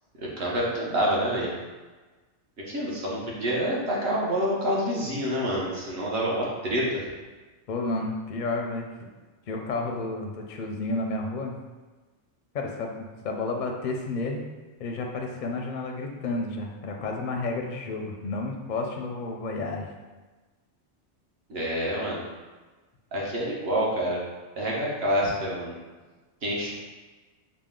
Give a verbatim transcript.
Campo é onde andava, né, velho? Aquilo, só não podia tacar a bola no carro do vizinho, né, mano? Senão dava mó treta. Pô, mano, pior, velho. Tinha o carro do, do tiozinho na minha rua. Cara, se a, se a bola batesse nele, ele já aparecia na janela gritando já. Era quase uma regra de jogo. Não encoste no Voyage. É, mano. Aqui era igual, cara. É regra clássica, mano. Quem